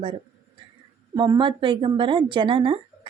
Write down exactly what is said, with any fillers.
ಮೊಹಮ್ಮದ್ ಪೈಗಂಬರ ಜನನ